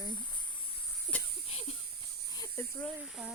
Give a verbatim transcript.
It's really fun.